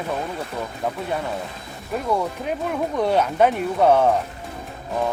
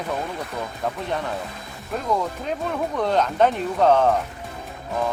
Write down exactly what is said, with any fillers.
오는 것도 나쁘지 않아요. 그리고 트래블 훅을 안 단 이유가 어